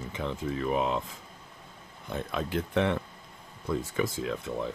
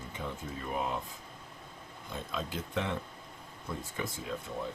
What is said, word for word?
It kind of threw you off. I, I get that. Please go see Afterlife.